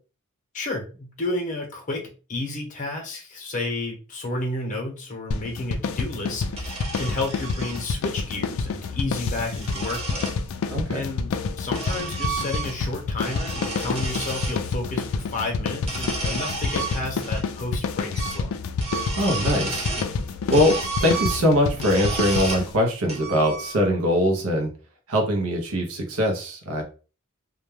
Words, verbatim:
Sure, doing a quick, easy task, say sorting your notes or making a to do list, can help your brain switch gears and ease you back into work mode. Okay. And sometimes just setting a short timer and telling yourself you'll focus for five minutes is enough to get past that post break slump. Oh, nice. Well, thank you so much for answering all my questions about setting goals and helping me achieve success. I